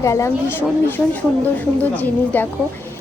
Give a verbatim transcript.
গেলাম, ভীষণ ভীষণ সুন্দর সুন্দর জিনিস। দেখো